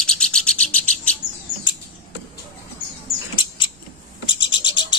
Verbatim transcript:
(no speech)